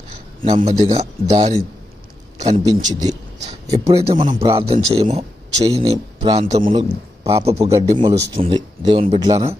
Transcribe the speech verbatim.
నెమ్మదిగా దారి కనిపించింది. ఎప్పుడైతే మనం ప్రార్థన చేయమో చేయని ప్రాంతంలో పాపపు గడ్డి మొలుస్తుంది. దేవుని బిడ్డలారా,